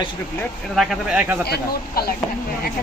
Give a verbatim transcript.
Plate এটা রাখা যাবে এক হাজার টাকা।